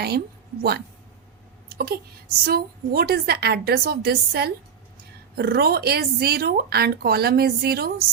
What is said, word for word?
time one. Okay, so what is the address of this cell? Row is zero and column is zero.